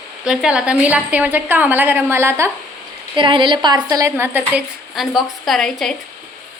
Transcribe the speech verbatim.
तर चला आता मी लागते माझ्या कामाला, कारण मला आता ते राहिलेले पार्सल आहेत ना तर तेच अनबॉक्स करायचे आहेत.